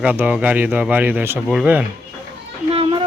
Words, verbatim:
টাকা দাও, গাড়ি দাও, বাড়ি দাও, সব বলবেন?